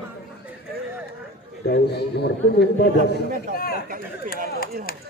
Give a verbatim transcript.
Daus nomor punggung Bagas.